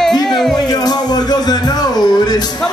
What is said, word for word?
Even when your homeboy doesn't notice.